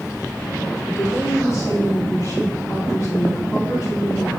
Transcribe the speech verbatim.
The government is setting up a shape opportunity, opportunity